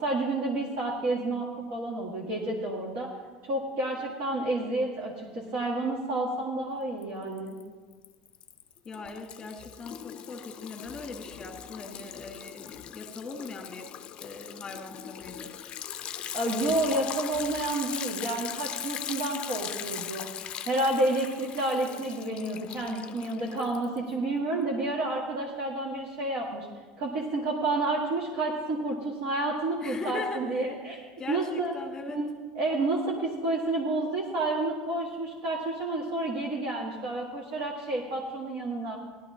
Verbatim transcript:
Sadece günde bir saat gezme hakkı falan oluyor. Gece de orada. Çok gerçekten eziyet açıkçası. Hayvanı salsam daha iyi yani. Ya evet, gerçekten çok zor. Peki neden öyle bir şey yaptın? Hani e, yasal olmayan bir e, hayvancılık mıydı? Yok, yasal olmayan değil. Yani kaçmasından korkuyordu. Herhalde elektrikli aletine güveniyordu kendisinin yanında kalması için, bilmiyorum da bir ara arkadaşlardan biri şey yapmış. Kafesin kapağını açmış, kaçsın kurtulsun, hayatını kurtarsın diye. Gerçekten nasıl, evet. Evet, nasıl psikolojisini bozduysa hayvanı koşmuş kaçmış ama sonra geri gelmiş galiba koşarak şey patronun yanına.